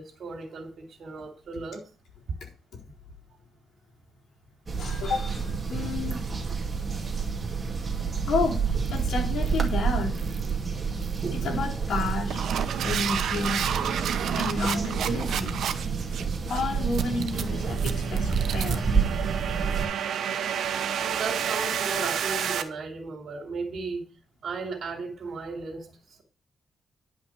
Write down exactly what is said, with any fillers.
Historical fiction or thrillers. Oh, it's definitely there. It's about power, resilience, and vulnerability, all woven into this epic spectacle. That sounds more appealing than I remember. Maybe I'll add it to my list.